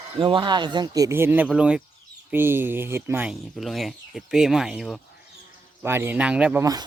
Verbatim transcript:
เมื่อว่าสังเกตเห็นในปลุงปีเห็ดใหม่ปลุงเห็ดเป้ใหม่อยู่ว่าเดี๋ยวนางได้ประมาณ